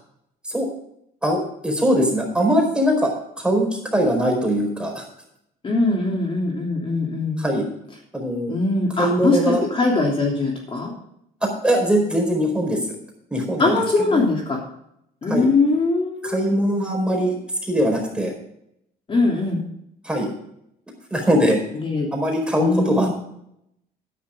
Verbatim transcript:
そう、あ、え、そうですね。あまりなんか買う機会がないというか、うんうんうんうんうんはい。あの、うん。うん、買いあ、もしかして物が、海外在住とか？あ、いや、ぜ全然日本です。日本なんでああ、そうなんすけど、ですか。うーはい。ん。買い物があんまり好きではなくて、うんうん。はい。なので、で、あまり買ううことがん。